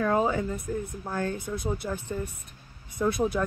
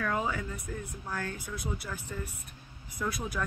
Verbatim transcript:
Carol, and this is my social justice social justice